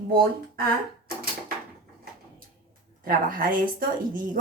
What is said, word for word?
voy a trabajar esto y digo